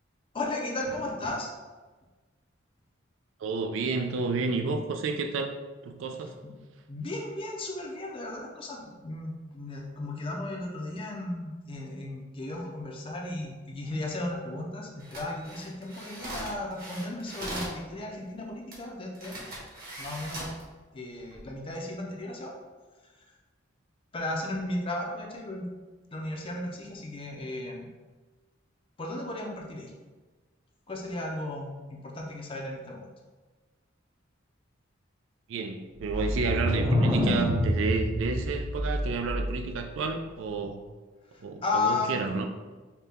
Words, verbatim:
Hola, ¿qué tal? ¿Cómo estás? Todo bien, todo bien. ¿Y vos, José, qué tal tus cosas? Bien, bien, súper bien. La verdad, las cosas, mm, me- como quedamos el otro día en, en- en que íbamos a conversar y te quería hacer unas preguntas. Esperaba que tuvieses tiempo hoy día para responderme sobre la historia argentina política desde más o menos eh, la mitad del siglo anterior hacia abajo. Para hacer mi trabajo, ¿cachai? La universidad me lo exige, así que eh, ¿por dónde podríamos partir ahí? ¿Cuál sería algo importante que saber en este momento? Bien, pero vos decís hablar de política desde, desde esa época, ¿querés hablar de política actual o, o como vos quieras, Ah, ¿no?